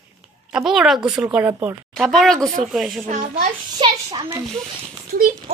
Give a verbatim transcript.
তারপর ওরা গোসল করার পর তারপর ওরা গোসল করে এসে বলল